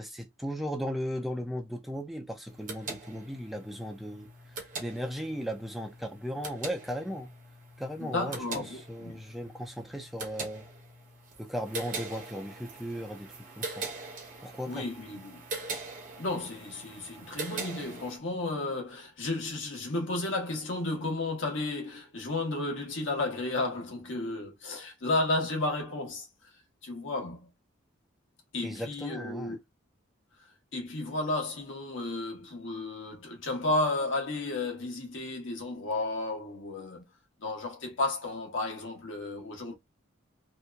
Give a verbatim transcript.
C'est toujours dans le dans le monde d'automobile parce que le monde automobile, il a besoin de d'énergie, il a besoin de carburant. Ouais, carrément. Carrément, ouais, je D'accord, pense OK. euh, je vais me concentrer sur euh, le carburant des voitures du futur, des trucs comme ça. Pourquoi pas? Oui, oui, oui. Non, c'est c'est- c'est une très bonne idée. Franchement, euh, je, je- je- je me posais la question de comment tu allais joindre l'utile à l'agréable. Donc euh, là, là, j'ai ma réponse. Tu vois. Et puis, Exactement, ouais. euh, et puis voilà, sinon, euh, pour, euh, t- tu n'aimes pas euh, aller euh, visiter des endroits ou euh, dans genre tes passe-temps, par exemple, euh, aujourd'hui.